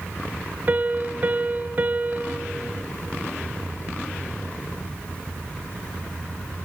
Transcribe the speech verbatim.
(no speech)